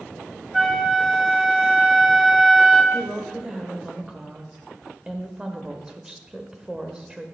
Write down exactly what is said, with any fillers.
He located the heavens on the clouds and the thunderbolts which split the forest tree.